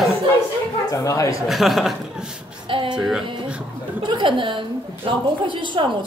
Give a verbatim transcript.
讲到害羞，呃，就可能老公会去算我